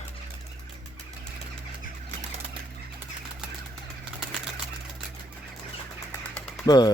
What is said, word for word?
Böyle.